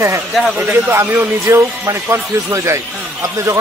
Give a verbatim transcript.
কিন্তু আমিও নিজেও মানে কনফিউজ হয়ে যাই। আপনি যখন